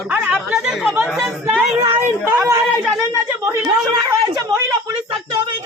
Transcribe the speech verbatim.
আর আপনাদের common sense নাই, আপনারা জানেন না যে মহিলা হয়েছে, মহিলা পুলিশ থাকতে হবে।